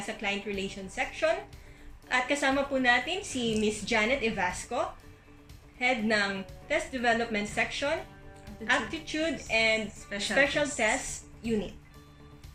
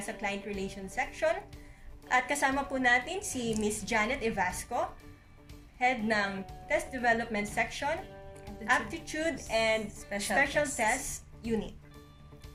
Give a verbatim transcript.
sa Client Relations section. At kasama po natin si Miss Janet Evasco, Head ng Test Development Section, Aptitude and Special, Special Test Unit.